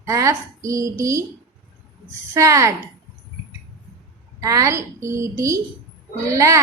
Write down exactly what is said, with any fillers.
F E D, fad. L E D, lad.